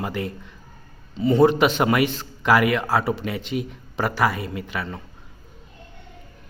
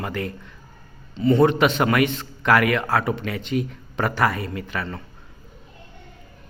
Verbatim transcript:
मध्ये मुहूर्त समयीस कार्य आटोपण्याची प्रथा आहे मित्रांनो.